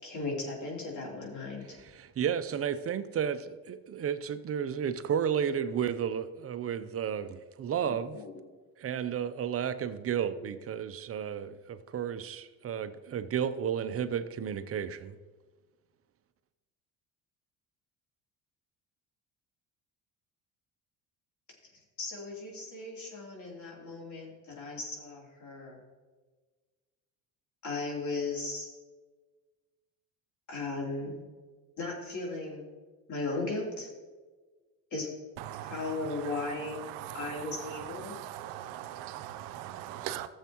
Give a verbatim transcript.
can we tap into that one mind? Yes, and I think that it's there's it's correlated with uh, with uh, love and a, a lack of guilt, because uh, of course uh, a guilt will inhibit communication. So would you say, Sean, in that moment that I saw her, I was um, not feeling my own guilt is how or why I was able